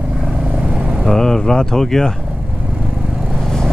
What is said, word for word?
रात हो गया।